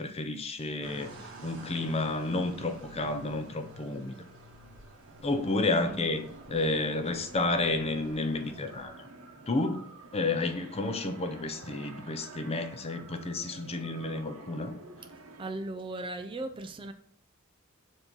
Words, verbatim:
preferisce un clima non troppo caldo, non troppo umido, oppure anche eh, restare nel, nel Mediterraneo. Tu eh, hai- conosci un po' di questi, di queste mete, se potessi suggerirmene qualcuna? Allora, io persona